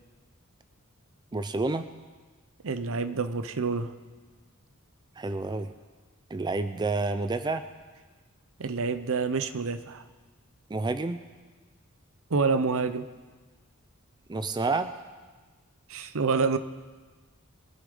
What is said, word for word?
برشلونة. اللعيب ده في برشلونة. حلو قوي. اللعيب ده مدافع. اللعيب ده مش مدافع. مهاجم. ولا مهاجم. نص ملعب. ولا